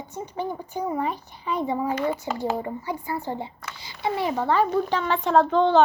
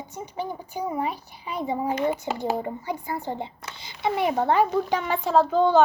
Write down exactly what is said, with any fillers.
Çünkü benim bıçağım var. Her zaman oraya uçabiliyorum. Hadi sen söyle. Ha, merhabalar. Buradan mesela doğal